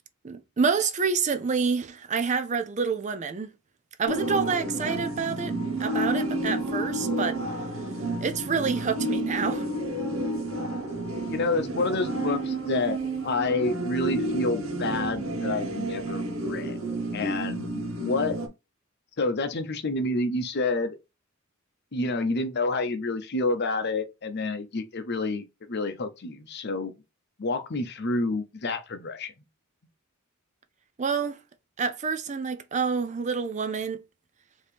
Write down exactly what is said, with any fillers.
Most recently, I have read Little Women. I wasn't all that excited about it, about it at first, but it's really hooked me now. You know, it's one of those books that I really feel bad that I've never read. And what, so that's interesting to me that you said, you know, you didn't know how you'd really feel about it, and then you, it really, it really hooked you. So walk me through that progression. Well, at first I'm like, oh, Little Woman.